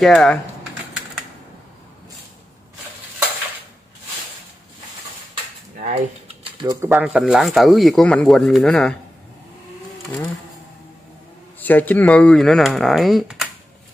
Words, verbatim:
क्या đây được cái băng tình lãng tử gì của Mạnh Quỳnh gì nữa nè, xe chín mươi gì nữa nè đấy.